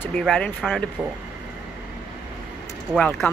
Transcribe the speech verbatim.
to be right in front of the pool. Welcome.